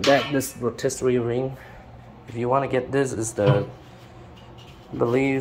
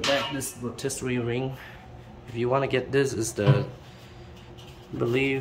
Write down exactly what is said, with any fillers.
That this rotisserie ring, if you want to get this, is the I believe